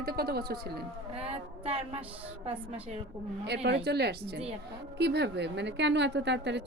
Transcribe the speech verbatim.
কত বছর ছিলেন? চার মাস পাঁচ মাস এরকম। এরপরে চলে আসছেন? কিভাবে, মানে কেন এত তাড়াতাড়ি